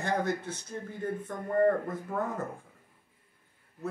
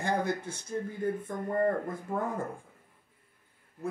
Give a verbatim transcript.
have it distributed from where it was brought over.